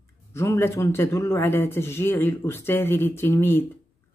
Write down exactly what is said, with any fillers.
جملة تدل على تشجيع الأستاذ للتلميذ.